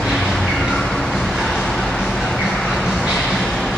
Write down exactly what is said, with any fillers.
(no speech)